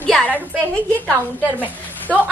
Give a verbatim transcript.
ग्यारह रुपए है ये काउंटर में। तो